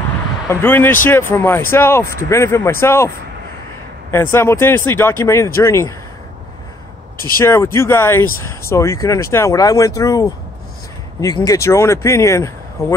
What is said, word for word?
I'm doing this shit for myself, to benefit myself, and simultaneously documenting the journey to share with you guys so you can understand what I went through and you can get your own opinion